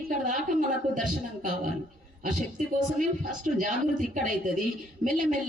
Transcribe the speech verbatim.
ఇక్కడ దాకా మనకు దర్శనం కావాలి. ఆ శక్తి కోసమే ఫస్ట్ జాగృతి ఇక్కడ అవుతుంది. మెల్లమెల్ల